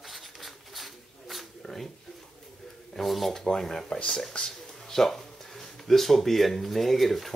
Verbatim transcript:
right? And we're multiplying that by six. So this will be a negative